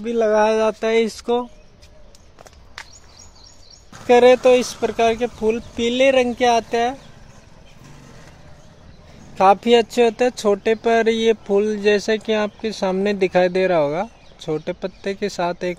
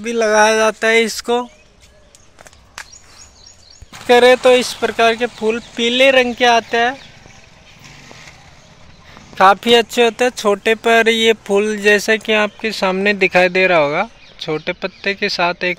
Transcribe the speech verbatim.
भी लगाया जाता है इसको। करें तो इस प्रकार के फूल पीले रंग के आते हैं, काफ़ी अच्छे होते हैं। छोटे पर ये फूल जैसे कि आपके सामने दिखाई दे रहा होगा, छोटे पत्ते के साथ एक